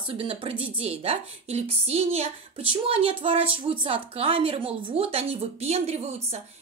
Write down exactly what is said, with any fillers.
особенно про детей, да, или Ксения, почему они отворачиваются от камеры, мол, вот они выпендриваются.